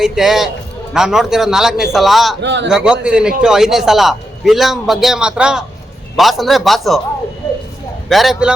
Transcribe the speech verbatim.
ಐತೆ ನಾನು ನೋಡ್ತಿರೋ ನಾಲ್ಕನೇ ಸಲ, ಇವಾಗ ಹೋಗ್ತಿದ್ದೀನಿ ನೆಕ್ಸ್ಟ್ ಐದನೇ ಸಲ. ಫಿಲಂ ಬಗ್ಗೆ ಮಾತ್ರ ಬಾಸ್ ಅಂದ್ರೆ ಬಾಸು, ಬೇರೆ ಫಿಲಂ